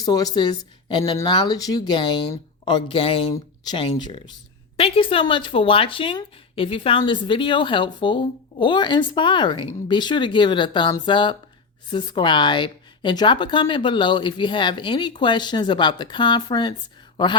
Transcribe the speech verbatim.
resources and the knowledge you gain are game changers. Thank you so much for watching. If you found this video helpful or inspiring, be sure to give it a thumbs up, subscribe, and drop a comment below if you have any questions about the conference or how